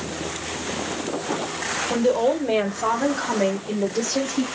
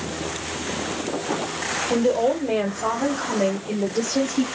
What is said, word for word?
When the old man saw them coming, in the distance he